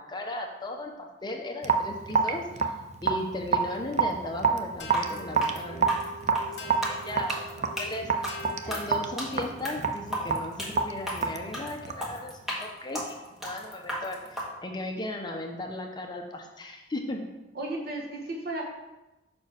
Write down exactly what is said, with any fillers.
cara, todo el pastel era de tres pisos y terminó en el de hasta abajo de tampoco de la ventana. Ya, entonces, cuando son fiestas, dice que no se quieran ni arriba, que nada, ok, nada, no me meto en que me quieran aventar la cara al pastel. Oye, pero es que si fuera